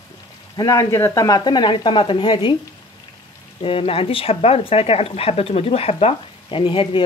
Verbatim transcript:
هنا غندير الطماطم. انا عندي الطماطم هذه، ما عنديش حبه، بصح كان عندكم حبه نتوما ديروا حبه، يعني هذه